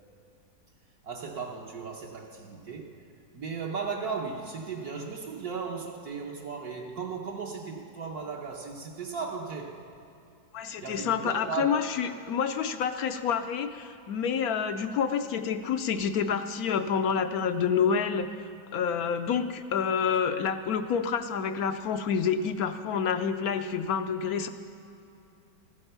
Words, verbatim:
à cette aventure, à cette activité. Mais euh, Malaga, oui, c'était bien. Je me souviens, on sortait en soirée. Comment, comment c'était pour toi, Malaga? C'est- C'était ça à peu près. Ouais, Il y c'était avait une sympa. bonne Après, moi, je vibe. suis, moi, tu vois, je suis pas très soirée, mais euh, du coup, en fait, ce qui était cool, c'est que j'étais partie euh, pendant la période de Noël. Euh, donc, euh, la- le contraste avec la France où il faisait hyper froid, on arrive là, il fait vingt degrés,